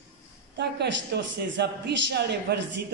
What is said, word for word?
Така што се запишале врз